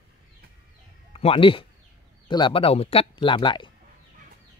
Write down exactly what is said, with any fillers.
ngoạn đi, tức là bắt đầu mình cắt làm lại